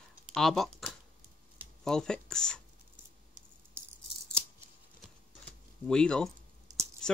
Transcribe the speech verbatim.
Arbok, Vulpix, Weedle.